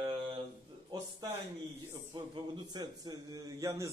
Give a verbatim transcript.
Останній, ну це, це я не